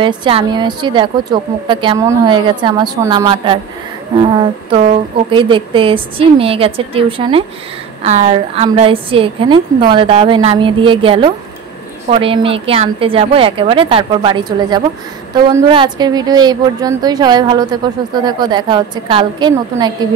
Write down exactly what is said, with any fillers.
এসছে, আমিও এসেছি। দেখো চোখ মুখটা কেমন হয়ে গেছে আমার সোনা মাটার। তো ওকেই দেখতে এসছি। মেয়ে গেছে টিউশনে আর আমরা এসছি এখানে। তোমাদের দাদাভাই নামিয়ে দিয়ে গেল, পরে মেয়েকে আনতে যাব একেবারে, তারপর বাড়ি চলে যাব। তো বন্ধুরা আজকের ভিডিও এই পর্যন্তই। সবাই ভালো থেকো, সুস্থ থেকো। দেখা হচ্ছে কালকে নতুন একটি